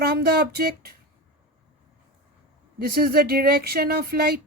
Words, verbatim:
from the object. This is the direction of light.